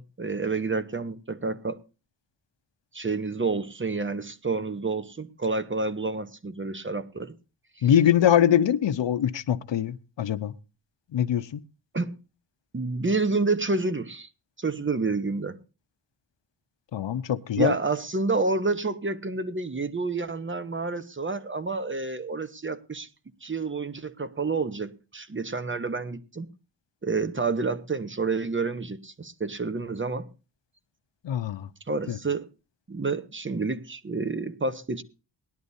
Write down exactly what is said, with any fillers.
E, eve giderken mutlaka kal- şeyinizde olsun, yani stoğunuzda olsun. Kolay kolay bulamazsınız öyle şarapları. Bir günde halledebilir miyiz o üç noktayı acaba? Ne diyorsun? Bir günde çözülür. Çözülür bir günde. Tamam, çok güzel. Ya aslında orada çok yakında bir de Yedi Uyanlar Mağarası var ama e, orası yaklaşık iki yıl boyunca kapalı olacakmış. Geçenlerde ben gittim. E, tadilattaymış. Orayı göremeyeceksiniz. Kaçırdınız ama Aa, evet. orası ve şimdilik e, pas geç.